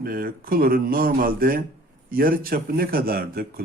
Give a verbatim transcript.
E, klorun normalde yarıçapı ne kadardı?